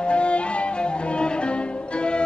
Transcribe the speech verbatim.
(no speech)